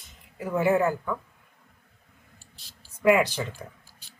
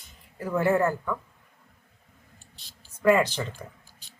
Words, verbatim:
ഇതുപോലെ ഒരല്പം സ്പ്രേ അടിച്ചു കൊടുക്കുക.